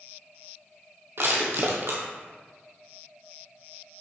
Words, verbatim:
(no speech)